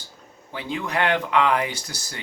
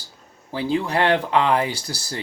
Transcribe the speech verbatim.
When you have eyes to see,